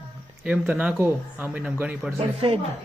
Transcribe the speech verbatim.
એમ તો નાખો આ મહિનામાં ઘણી પડશે